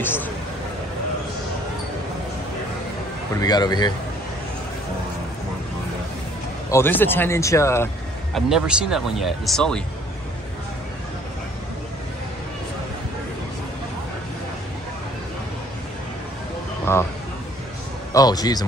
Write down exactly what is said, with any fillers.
What do we got over here? Oh, there's the ten inch. Uh, I've never seen that one yet. The Sully. Wow. Oh, geez.